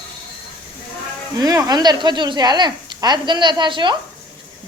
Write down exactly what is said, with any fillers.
હમ અંદર ખજૂર છે. હાલે હાથ ગંદા થશે હો.